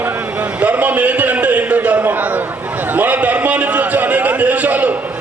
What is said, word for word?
ధర్మం ఏంటి అంటే హిందూ ధర్మం. మన ధర్మాన్ని చూసి అనేక దేశాలు